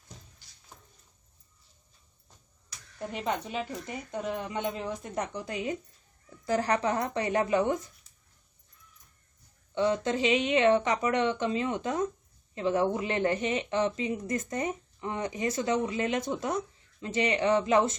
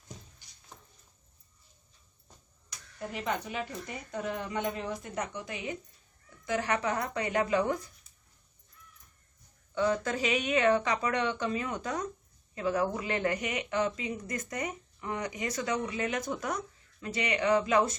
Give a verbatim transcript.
तर हे बाजूला ठेवते तर मला व्यवस्थित दाखवता येईल. तर हा पहा पहिला ब्लाऊज. तर हे कापड कमी होतं, हे बघा उरलेलं, हे पिंक दिसतंय, हे सुद्धा उरलेलंच होतं. म्हणजे ब्लाऊज